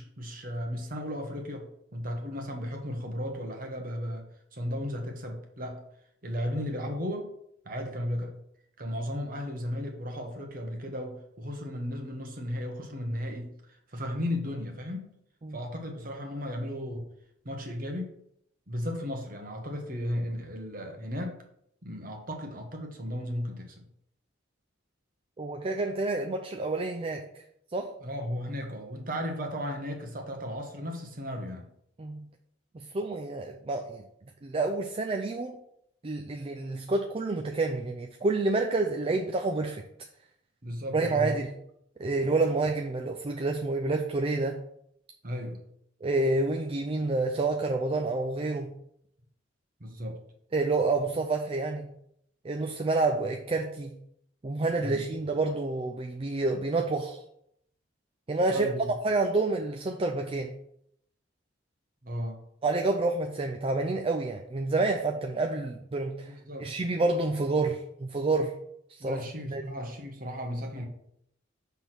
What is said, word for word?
مش مش سنه اولى افريقيا وانت هتقول مثلا بحكم الخبرات ولا حاجه سان داونز هتكسب. لا، اللاعبين اللي بيلعبوا جوه عادي كانوا بيلعبوا، كان معظمهم اهلي وزمالك وراحوا افريقيا قبل كده وخسروا من من نص النهائي وخسروا من النهائي، ففاهمين الدنيا فاهم. مم. فاعتقد بصراحه ان هم هيعملوا ماتش ايجابي بالذات في مصر. يعني اعتقد في ال- هناك اعتقد اعتقد صن داونز ممكن تكسب. هو كده كان انتهى الماتش الاولاني هناك صح؟ اه هو هناك اه، وانت عارف بقى طبعا هناك الساعه تلاتة العصر نفس السيناريو يعني. مم. بس هم يعني ما- لأول سنة ليهم ال- ال- السكواد كله متكامل، يعني في كل مركز اللعيب بتاعه بيرفكت. بالظبط ابراهيم اه. عادل، إيه، الولد المهاجم الافريقي ده اسمه ايه، بلاد توريه ده، ايوه إيه، وينج يمين، آه، سواء كان رمضان او غيره، بالظبط. إيه، اللي هو او مصطفى فتحي يعني، إيه، نص ملعب الكارتي، ومهند ايوه لاشين ده برضو بي بي بينطوح. يعني انا شايف اضعف ايوه حاجه عندهم السنتر باكين، اه علي جبر واحمد سامي تعبانين قوي يعني من زمان حتى من قبل بيراميدز. بالظبط. الشيبي برضو انفجار انفجار لا الصراحه الشيبي السنة بصراحه، دي. الشيبي بصراحه من ساعه ما